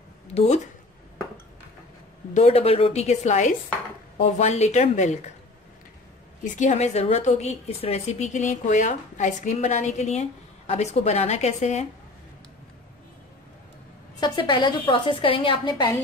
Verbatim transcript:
दूध, दो डबल रोटी के स्लाइस और वन लीटर मिल्क। इसकी हमें जरूरत होगी इस रेसिपी के लिए, खोया आइसक्रीम बनाने के लिए। अब इसको बनाना कैसे है, सबसे पहला जो प्रोसेस करेंगे, आपने पैन